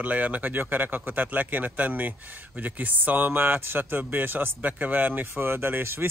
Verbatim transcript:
leérnek a gyökerek, akkor tehát le kéne tenni ugye kis szalmát, stb. És azt bekeverni földdel és vissza.